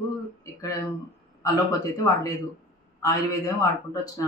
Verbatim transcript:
ఇక్కడ అలోపతి అయితే వాడలేదు, ఆయుర్వేదమే వాడుకుంటూ వచ్చిన.